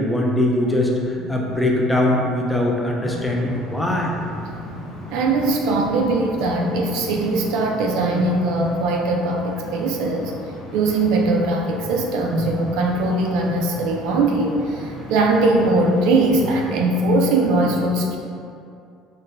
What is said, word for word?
One day you just uh, break down without understanding why. And I strongly believe that if cities start designing uh, quieter public spaces, using better traffic systems, you know, controlling unnecessary honking, planting more trees, and enforcing noise rules